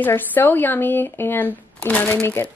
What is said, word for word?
These are so yummy, and you know, they make it